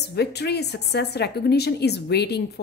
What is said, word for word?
victory, success, recognition is waiting for